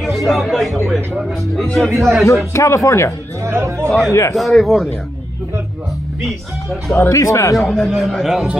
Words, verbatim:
Stop, by the way. California. Uh, yes. California. Peace. Peace, man.